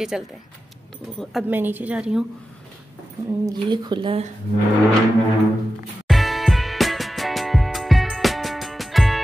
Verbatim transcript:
ये चलते हैं। तो अब मैं नीचे जा रही हूँ, ये खुला है।